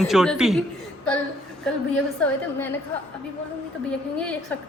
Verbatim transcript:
चोटी। कल कल भैया गुस्सा हुए थे, मैंने कहा अभी बोलूंगी तो भैया कहेंगे एक